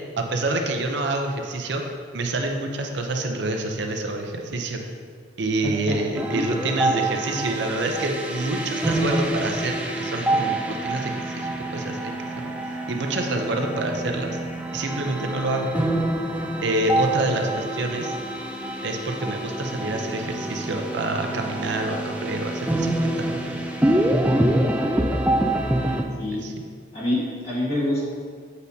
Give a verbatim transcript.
a pesar de que yo no hago ejercicio, me salen muchas cosas en redes sociales sobre ejercicio y, y rutinas de ejercicio, y la verdad es que muchos las guardo para hacer, que son como rutinas de ejercicio, cosas de que, y muchas las guardo para hacerlas y simplemente no lo hago. Eh, otra de las cuestiones es porque me gusta salir a hacer ejercicio, a caminar o a correr o a hacer bicicleta. Sí, sí. A mí, a mí me gusta,